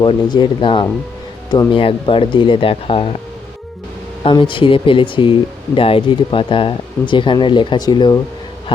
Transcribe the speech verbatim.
নিজের দাম তুমি একবার দিলে দেখা। আমি ছিঁড়ে ফেলেছি ডায়েরির পাতা, যেখানে লেখা ছিল